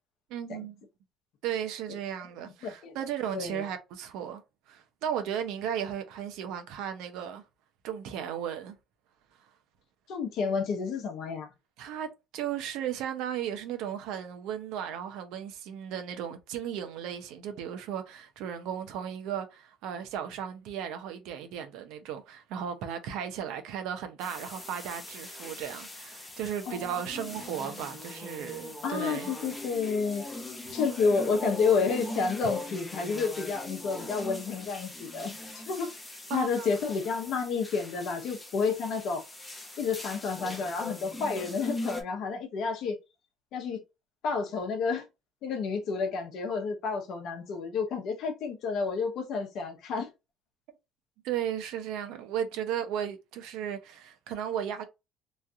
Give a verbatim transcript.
这样嗯，子。对，是这对，样的。特别的，那这种其实还对，不错。那我觉得你应该也很很喜欢看那个种田文，种田文其实是什么呀？它就是相当于也是那种很温暖，然后很温馨的那种经营类型。就比如说主人公从一个呃小商店，然后一点一点的那种，然后把它开起来，开得很大，然后发家致富，这样就是比较生活吧。就是啊，对。对对对，确实我我感觉我也会喜欢这种题材，就是比较你说比较温馨这样子的，他的节奏比较慢一点的吧，就不会像那种一直反转反转，然后很多坏人的那种，然后好像一直要去要去报仇那个那个女主的感觉，或者是报仇男主的，就感觉太竞争了，我就不是很喜欢看。对，是这样的。我觉得我就是，可能我压